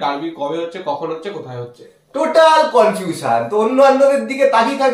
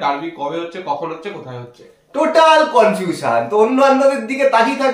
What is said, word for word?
টার্বি কবে হচ্ছে, কখন হচ্ছে, কোথায় হচ্ছে, টোটাল কনফিউশন। তো অন্য অন্যদের দিকে তাকিয়ে থাকবে।